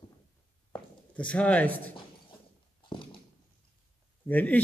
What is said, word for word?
Das heißt, wenn ich